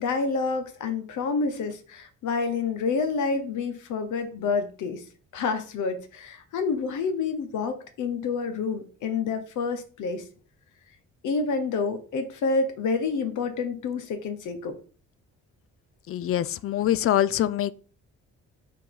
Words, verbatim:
dialogues, and promises, while in real life we forgot birthdays, passwords, and why we walked into a room in the first place, even though it felt very important two seconds ago. Yes, movies also make